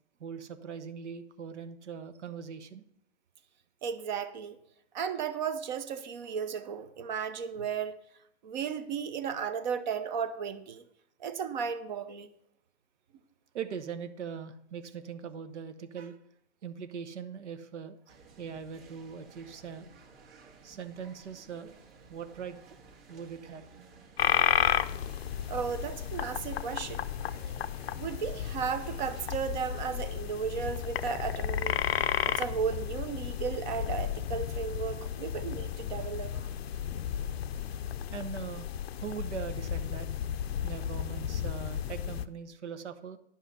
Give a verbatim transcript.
hold surprisingly coherent uh, conversation. Exactly. And that was just a few years ago. Imagine where we'll be in another ten or twenty. It's a mind boggling. It is, and it uh, makes me think about the ethical implication if uh, A I were to achieve sa- sentences. Uh, what right would it have? Oh, that's a massive question. Would we have to consider them as individuals with a autonomy? It's a whole new legal and ethical framework we would need to develop. And uh, who would uh, decide that? The governments, uh, tech companies, philosopher?